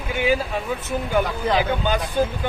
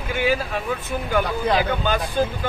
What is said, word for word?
crane हांगर सून घालून मातसो तुका